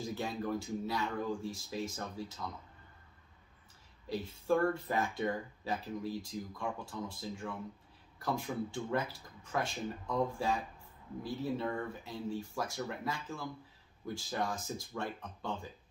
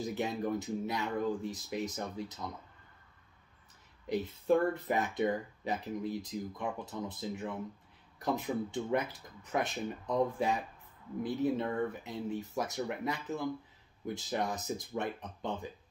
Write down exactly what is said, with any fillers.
is again going to narrow the space of the tunnel. A third factor that can lead to carpal tunnel syndrome comes from direct compression of that median nerve and the flexor retinaculum, which uh, sits right above it.